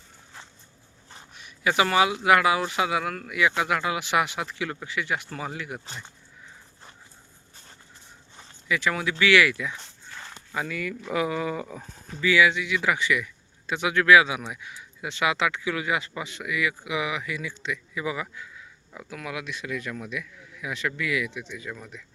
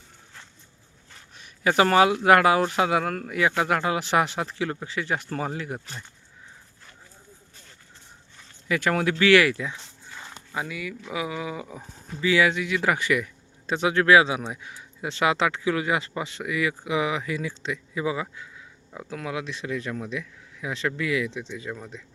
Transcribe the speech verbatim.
याचा माल झाडावर साधारण एका झाडाला सहा सात किलोपेक्षा जास्त माल निघत नाही. याच्यामध्ये बिया आहेत त्या आणि बियाची जी द्राक्ष आहे त्याचा जो बियादाणा आहे सात आठ किलोच्या आसपास एक हे निघतं आहे. हे बघा तुम्हाला दिसेल याच्यामध्ये हे अशा बिया येते त्याच्यामध्ये.